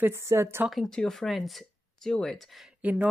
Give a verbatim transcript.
with uh, talking to your friends, do it in order